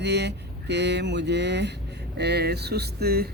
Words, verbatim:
कि मुझे सुस्त